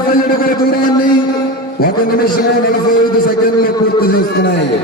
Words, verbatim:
దూరాన్ని ఒక నిమిషం నలభై ఐదు సెకండ్లు పూర్తి చేస్తున్నాయి.